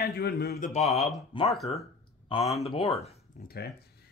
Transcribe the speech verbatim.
And you would move the bob marker on the board, okay?